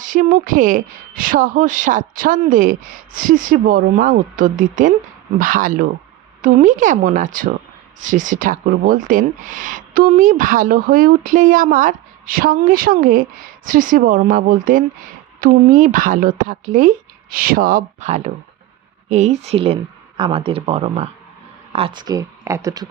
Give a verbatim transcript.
হাসি মুখে সহজ স্বাচ্ছন্দ্যে শ্রী শ্রী বড়মা উত্তর দিতেন, ভালো। তুমি কেমন আছো? শ্রী শ্রী ঠাকুর বলতেন, তুমি ভালো হয়ে উঠলেই আমার। সঙ্গে সঙ্গে শ্রী শ্রী বড়মা বলতেন, তুমি ভালো থাকলেই সব ভালো। এই ছিলেন আমাদের বড়মা। আজকে এতটুকু